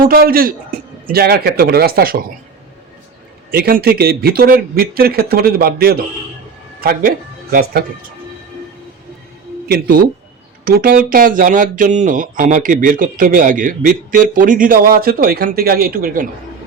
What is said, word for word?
Total যে জায়গার ক্ষেত্রফল রাস্তা সহ এখান থেকে ভিতরের বৃত্তের ক্ষেত্রফল যদি বাদ দিয়ে দাও থাকবে রাস্তা ক্ষেত্র। কিন্তু টোটালটা জানার জন্য আমাকে বের করতে হবে আগে বৃত্তের পরিধি দেওয়া আছে, তো এখান থেকে আগে একটু বের করে নাও।